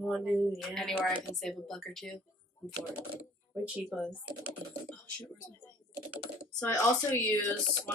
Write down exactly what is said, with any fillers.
Oh, dude, yeah. Anywhere I can save a buck or two, I'm for it. We're cheapos. Oh, shit, where's my thing? So I also use...